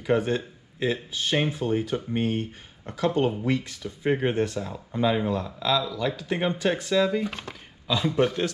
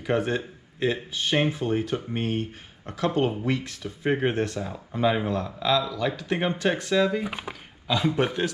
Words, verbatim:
because it it shamefully took me a couple of weeks to figure this out. I'm not even gonna lie. I like to think I'm tech savvy, um, but this